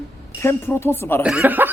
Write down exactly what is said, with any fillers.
캠 프로토스 말하는